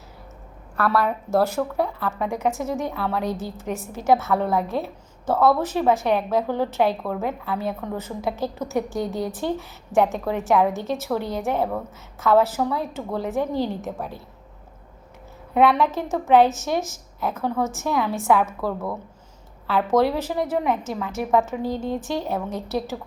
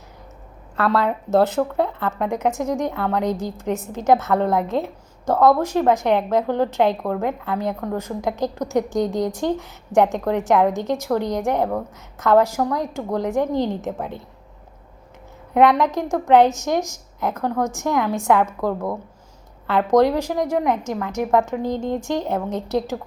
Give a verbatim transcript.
আমার দর্শকরা, আপনাদের কাছে যদি আমার এই বিফ রেসিপিটা ভালো লাগে তো অবশ্যই বাসায় একবার হলো ট্রাই করবেন। আমি এখন রসুনটাকে একটু থেতলিয়ে দিয়েছি যাতে করে চারিদিকে ছড়িয়ে যায় এবং খাওয়ার সময় একটু গলে যায়, নিয়ে নিতে পারি। রান্না কিন্তু প্রায় শেষ, এখন হচ্ছে আমি সার্ভ করব। আর পরিবেশনের জন্য একটি মাটির পাত্র নিয়ে নিয়েছি এবং একটু একটু